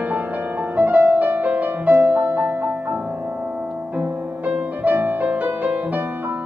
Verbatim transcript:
(no speech)